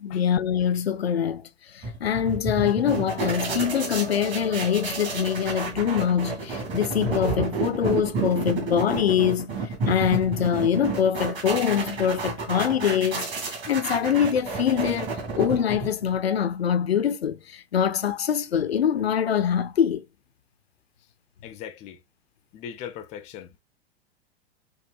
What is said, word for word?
Yeah, you're so correct. And uh, you know what else? People compare their lives with media like too much. They see perfect photos, perfect bodies, and uh, you know, perfect homes, perfect holidays. And suddenly they feel their own life is not enough, not beautiful, not successful, you know, not at all happy. Exactly. Digital perfection.